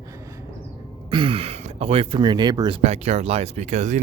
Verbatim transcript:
away from your neighbor's backyard lights because, you